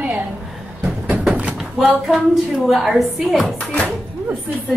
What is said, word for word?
Welcome to our C A C. This is the